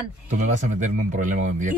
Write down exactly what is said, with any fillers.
Tú me vas a meter en un problema un día.